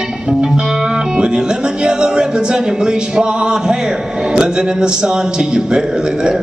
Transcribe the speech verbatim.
With your lemon yellow ribbons and your bleach blonde hair, blending in the sun till you're barely there.